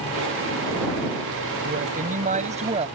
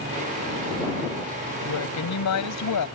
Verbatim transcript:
You're a thingy mine as well.